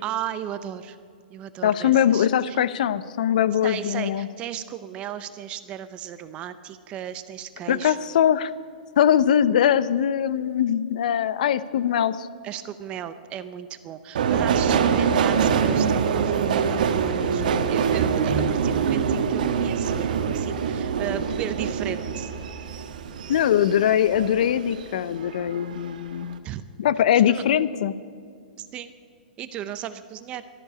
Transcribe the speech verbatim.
Ah, eu adoro, eu adoro Elas são bem boas, sabes quais são? São bem boas. Sei, sei. Tens de cogumelos, tens de ervas aromáticas, tens de queijo. Por acaso só, só usas das de. Uh, ah, este cogumelos. Este cogumelo é muito bom. Mas acho que experimentar saber o estrogonofe a partir do momento em que eu conheço, assim, uh, beber diferente. Não, eu adorei, adorei a dica, adorei. É diferente. Sim. E tu não sabes cozinhar?